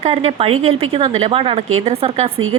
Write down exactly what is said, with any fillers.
കാരനെ പഴി കേൾപ്പിക്കുന്ന നിലപാടാണ് കേന്ദ്ര സർക്കാർ സ്വീകരിച്ചത്.